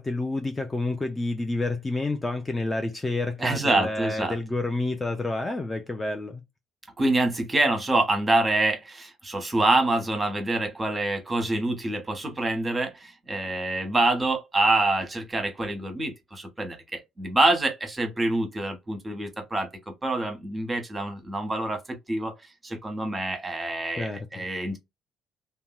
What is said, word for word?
ludica, comunque di di divertimento anche nella ricerca Esatto, del del esatto. gormito da trova eh beh, che bello. Quindi anziché, non so, andare, so, su Amazon a vedere quale cosa inutile posso prendere, ehm, vado a cercare quali gormiti posso prendere, che di base è sempre inutile dal punto di vista pratico, però da invece da un da un valore affettivo secondo me è Certo. è ins